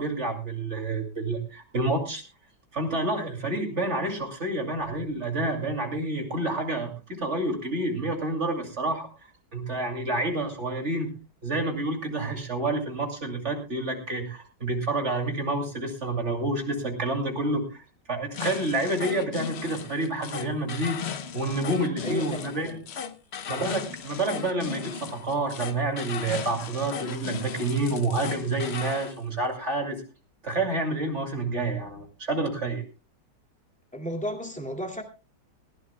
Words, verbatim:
يرجع بال... بال... بالماتش. فانت لا، الفريق باين عليه الشخصيه، باين عليه الاداء، باين عليه كل حاجه، في تغير كبير مية وتمانين درجه الصراحه. انت يعني لعيبه صغيرين زي ما بيقول كده الشوالي في الماتش اللي فات، بيقول لك بيتفرج على ميكي ماوس لسه ما بلغوش لسه الكلام ده كله. فتخيل اللعيبه دي بتعمل كده في فريق بحجم ريال مدريد والنجوم اللي فيه والمبادئ. ما بالك ما بالك بقى لما يجيب صفقات، لما يعمل تعاقدات ويجيب لك باك يمين ومهاجم زي الناس ومش عارف حارس. تخيل هيعمل ايه المواسم الجايه، يعني مش قادر اتخيل. الموضوع بس موضوع فك